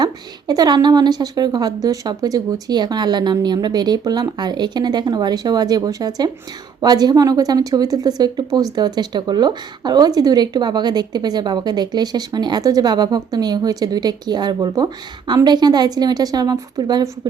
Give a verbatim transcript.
এ তো রান্না বান্না শেষ করে ঘর দোর সব কিছু গুছিয়ে এখন আল্লাহর নাম নিয়ে আমরা বেরিয়ে পড়লাম। আর এখানে দেখেন ওয়ারিশা ওয়াজিয়া বসে আছে। ওয়াজিয়া মনে করছে আমি ছবি তুলতেছি, একটু পোজ দেওয়ার চেষ্টা করলো। আর ওই যে দূরে একটু বাবাকে দেখতে পেয়েছে, বাবাকে দেখলেই শেষ, মানে এত যে বাবা ভক্ত মেয়ে হয়েছে দুইটা কি আর বলবো। আমরা এখানে দাঁড়িয়েছিলাম, এটা আমার ফুপির বাসা, ফুপির